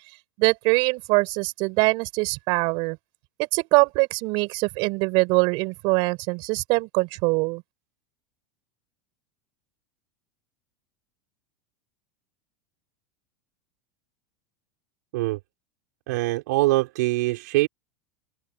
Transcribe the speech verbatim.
that reinforces the dynasty's power. It's a complex mix of individual influence and system control. Mm. And all of the shape